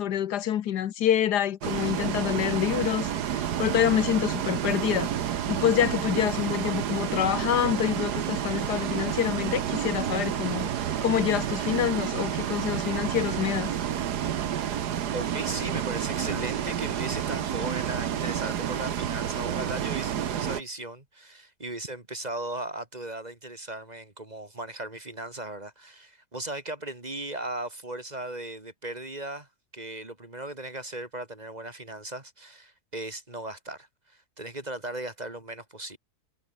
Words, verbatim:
sobre educación financiera y como intentando leer libros, pero todavía me siento súper perdida. Y pues ya que tú llevas un buen tiempo como trabajando y veo que estás tan estable financieramente, quisiera saber cómo, cómo llevas tus finanzas o qué consejos financieros me das. Ok, sí, me parece excelente que empiece tan joven a interesarte por la finanza. Ojalá yo hubiese tenido esa visión y hubiese empezado a, a tu edad a interesarme en cómo manejar mis finanzas, ¿verdad? Vos sabés que aprendí a fuerza de, de pérdida que lo primero que tenés que hacer para tener buenas finanzas es no gastar. Tenés que tratar de gastar lo menos posible.